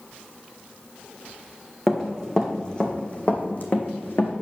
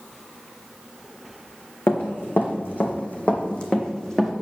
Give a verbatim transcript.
(no speech)